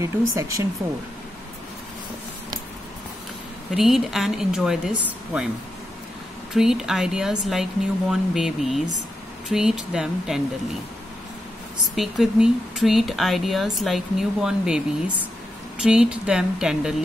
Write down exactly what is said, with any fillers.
To section four. Read and enjoy this poem. Treat ideas like newborn babies. Treat them tenderly. Speak with me. Treat ideas like newborn babies. Treat them tenderly.